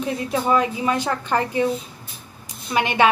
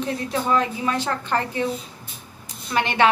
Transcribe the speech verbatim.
দিতে হয়, গিমাই শাক খায় কেউ, মানে